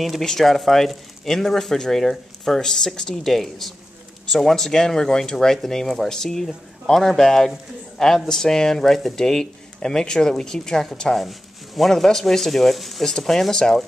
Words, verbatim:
need to be stratified in the refrigerator for sixty days. So once again, we're going to write the name of our seed on our bag, add the sand, write the date, and make sure that we keep track of time. One of the best ways to do it is to plan this out